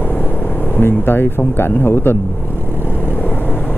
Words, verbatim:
Miền Tây phong cảnh hữu tình.